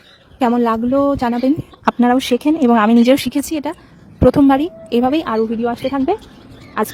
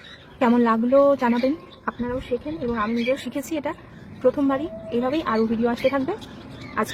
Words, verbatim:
কেমন লাগলো জানাবেন, আপনারাও শেখেন এবং আমি নিজেও শিখেছি এটা প্রথমবারই। এভাবেই আরও ভিডিও আসতে থাকবে।